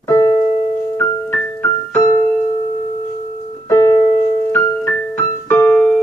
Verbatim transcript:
(no speech)